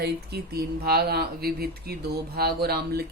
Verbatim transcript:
की तीन भाग, विभिन्न की दो भाग और आम्ल